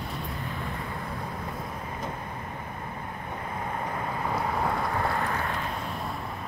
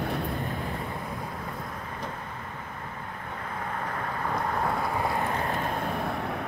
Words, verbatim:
(no speech)